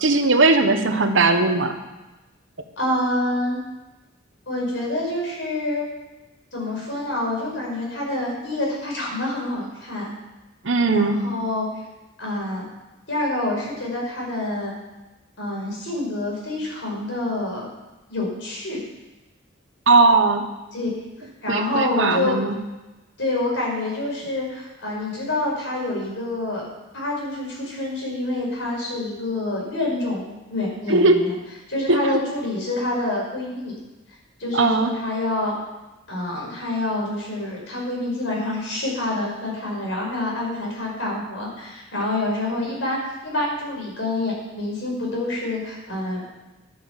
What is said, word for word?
就是你为什么喜欢白鹿吗？嗯，我觉得就是怎么说呢？我就感觉他的第一个，他长得很好看，然嗯后，嗯，第二个我是觉得他的，嗯，性格非常的有趣，哦，对，然后回归我就，马的吗？对，我感觉就是，呃，你知道他有一个，他就是出圈是因为他是一个怨种演演员，就是他的助理是他的闺蜜，就是说嗯她要，嗯、她要就是她闺蜜基本上是她的和她的，然后她要安排她干活，然后有时候一般一般助理跟演明星不都是嗯。